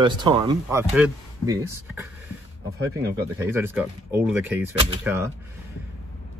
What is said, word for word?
First time I've heard this. I'm hoping I've got the keys. I just got all of the keys for every car.